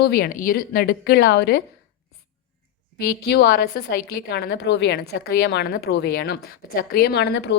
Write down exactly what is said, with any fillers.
Prove ചെയ്യണം. ഈ ഒരു നടുക്കുള്ള ആ ഒരു P Q R S cyclic ആണെന്ന് പ്രൂവ് ചെയ്യണം, ചക്രീയമാണെന്ന് പ്രൂവ് ചെയ്യണം. അപ്പോൾ ചക്രീയമാണെന്ന് പ്രൂവ്